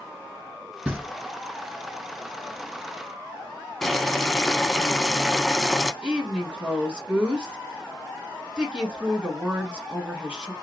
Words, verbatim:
Evening clothes, Goose. Dickie threw the words over his